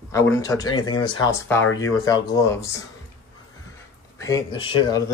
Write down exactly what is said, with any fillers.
I wouldn't touch anything in this house if I were you without gloves. Paint the shit out of this.